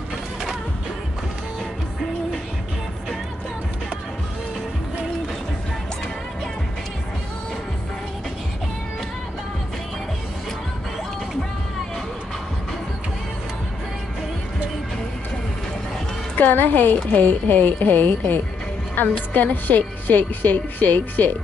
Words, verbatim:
Gonna hate, hate, hate, hate, hate. I'm just gonna shake, shake, shake, shake, shake.